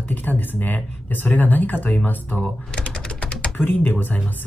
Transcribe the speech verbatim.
ってきたんですね。で、それが何かと言いますと、プリンでございます。